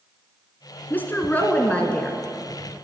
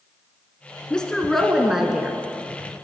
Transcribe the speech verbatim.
Mister Rowan, my dear!